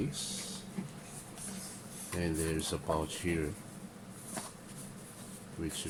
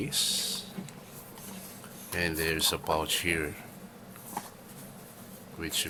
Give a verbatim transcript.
And there's a pouch here which